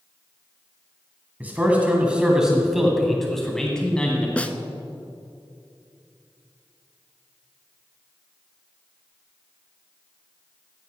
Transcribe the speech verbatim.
His first term of service in the Philippines was from eighteen ninety-nine.